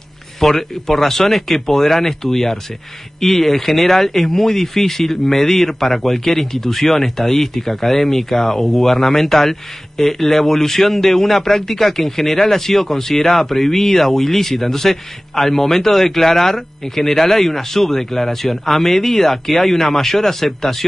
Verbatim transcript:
Por, por razones que podrán estudiarse. Y en general es muy difícil medir para cualquier institución estadística, académica o gubernamental eh, la evolución de una práctica que en general ha sido considerada prohibida o ilícita. Entonces, al momento de declarar, en general hay una subdeclaración. A medida que hay una mayor aceptación